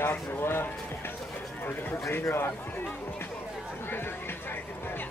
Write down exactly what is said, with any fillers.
Out to the left, looking for Green Rock.